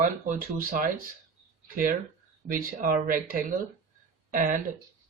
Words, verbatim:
one or two sides here which are rectangle, and